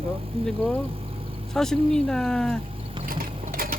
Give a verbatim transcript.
어, 그리고 사십니다.